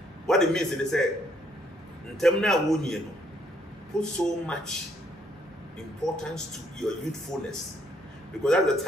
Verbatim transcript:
What it means is they say, in terminal union, put so much importance to your youthfulness, because that's the time.